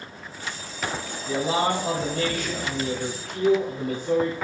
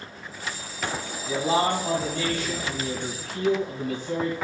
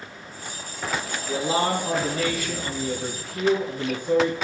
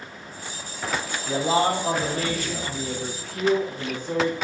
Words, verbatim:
the alarm of the nation and the repeal of the Missouri